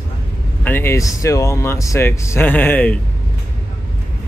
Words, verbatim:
And it is still on that six. Hey.